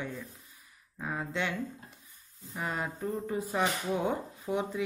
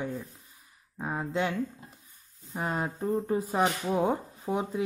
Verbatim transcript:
Uh, then uh, two twos are four, four three